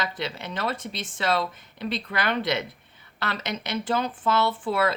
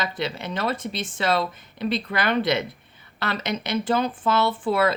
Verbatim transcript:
perspective and know it to be so, and be grounded. Um, and, and don't fall for